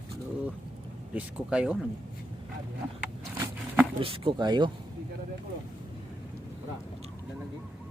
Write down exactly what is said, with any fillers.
So, risko kayo. Risko kayo.